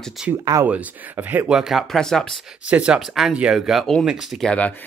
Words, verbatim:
to two hours of HIIT workout, press-ups, sit-ups and yoga all mixed together.